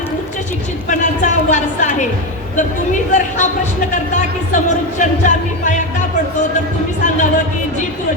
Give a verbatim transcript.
उच्च शिक्षितपणाचा वारसा आहे. तर तुम्ही जर हा प्रश्न करता की समोरच्यांच्या मी पाया का पडतो, तर तुम्ही सांगावं की जी